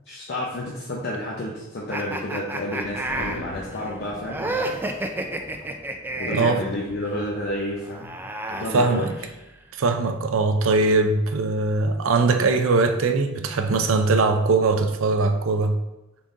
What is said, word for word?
مش تعرف أنت تستمتع بالحياة وأنت تستمتع قبل كده تقابل ناس تتعامل مع ناس تعرف بقى فاهم درجات اه اللي درجات كده إيه فاهم الموضوع بيبقى فاهمك وحش. فاهمك اه طيب آه، عندك اي هوايات تاني بتحب مثلا تلعب كورة وتتفرج على الكورة؟